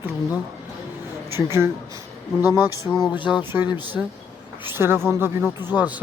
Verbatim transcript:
durumda. Çünkü bunda maksimum olacağı söyleyeyim size. Şu telefonda bin otuz varsa